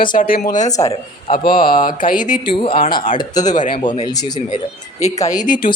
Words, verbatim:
Start ചെയ്യാൻ പോകുന്നത് സാരം. അപ്പോൾ കൈദി ടു ആണ് അടുത്തത് പറയാൻ പോകുന്നത് എൽ സി യു സിനിമയിൽ. ഈ കൈദി ടു